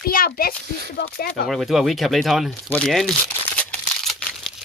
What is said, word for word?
Be our best booster box ever. Don't worry, we'll do a recap later on toward the end.